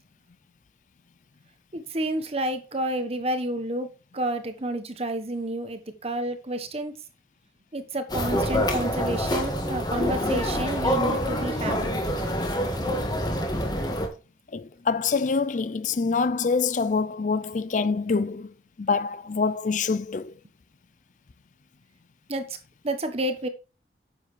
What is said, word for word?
It seems like uh, everywhere you look, uh, technology raising new ethical questions. It's a constant conservation uh, conversation we need to be having. Like, absolutely, it's not just about what we can do, but what we should do. That's that's a great way.